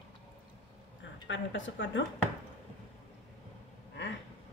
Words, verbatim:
อ่ะปั่นไปสักก่อนเนาะ